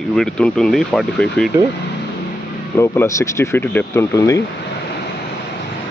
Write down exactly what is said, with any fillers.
Width ఉంటుంది forty five feet, లోపల sixty feet depth ఉంటుంది.